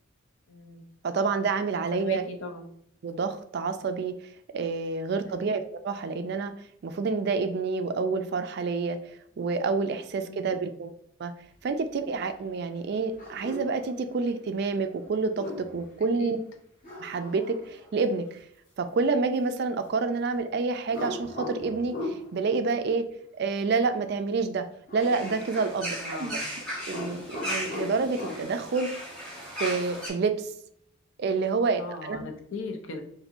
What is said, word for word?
فطبعًا ده عامل عليَّ فاهماكِ طبعًا. وضغط عصبي آآ غير طبيعي بصراحة، لإن أنا المفروض إن ده ابني وأول فرحة ليّا وأول إحساس كده بالأمومة، فأنتِ بتبقي ع يعني إيه، عايزة بقى تدّي كل اهتمامِك وكل طاقتِك وكل أكيد. محبتِك لابنِك، فكل أمّا آجي مثلًا أقرر إن أنا أعمل أي حاجة عشان خاطر ابني، بالاقي بقى إيه، آآ لا، لأ ما تعمليش ده، لا، لا، لأ ده كده الأفضل، ال ل لدرجة التدخُّل في في اللبس، اللي هو طَب أنا آه، ده كتير كده.